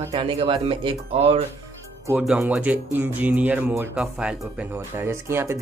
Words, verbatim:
आने के बाद मैं एक और कोड डालूंगा जो इंजीनियर मोड का फाइल ओपन होता है। जैसे कि यहाँ पे